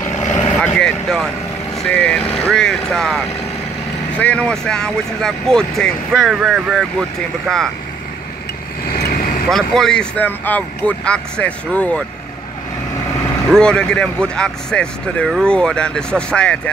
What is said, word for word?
I get done saying real talk. So you know what I'm saying, which is a good thing, very, very, very good thing, because when the police them have good access road, road will give them good access to the road and the society.